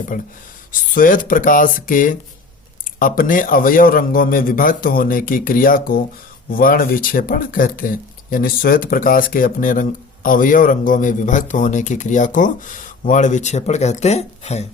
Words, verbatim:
श्वेत प्रकाश के अपने अवयव रंगों में विभक्त होने की क्रिया को वर्ण विक्षेपण कहते हैं। यानी श्वेत प्रकाश के अपने रंग अवयव रंगों में विभक्त होने की क्रिया को वर्ण विक्षेपण कहते हैं।